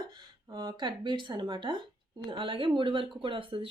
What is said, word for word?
Cut beads అనమాట. అలాగే ముడి వర్క్ కూడా వస్తుంది.